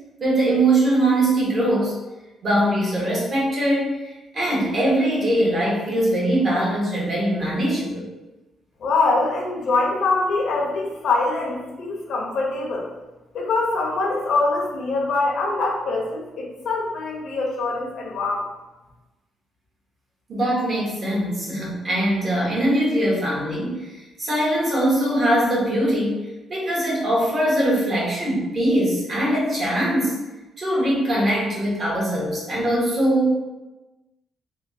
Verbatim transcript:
where the emotional honesty grows, boundaries are respected, and everyday life feels very balanced and very manageable. Well, in joint family, every silence feels comfortable because someone is always nearby and that presence itself brings reassurance and warmth. That makes sense. And uh, in a nuclear family, silence also has the beauty because it offers a reflection, peace, and a chance to reconnect with ourselves and also